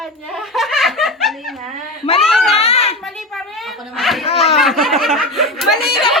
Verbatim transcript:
Mali nga. Mali nga. Mali pa rin. Ako naman. Mali nga